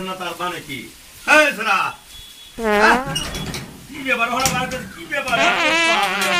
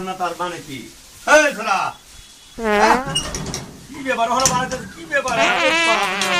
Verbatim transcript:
না তার মানে কি এই ছোড়া কি ব্যাপার হলো বাড়িতে কি ব্যাপার